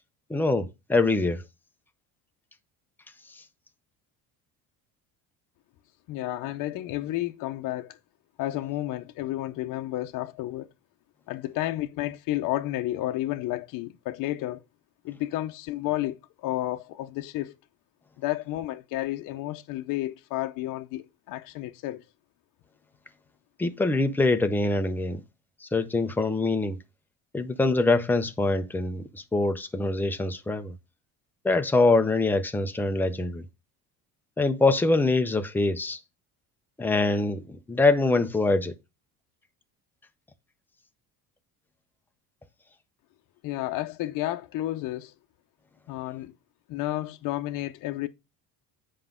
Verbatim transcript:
You know, everywhere. Yeah, and I think every comeback has a moment everyone remembers afterward. At the time, it might feel ordinary or even lucky, but later, it becomes symbolic of, of the shift. That moment carries emotional weight far beyond the action itself. People replay it again and again, searching for meaning. It becomes a reference point in sports conversations forever. That's how ordinary actions turn legendary. The impossible needs a face, and that moment provides it. Yeah, as the gap closes, uh, nerves dominate every